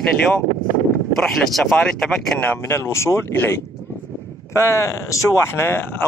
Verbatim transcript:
اليوم برحلة سفاري تمكنا من الوصول إليه، فسواحنا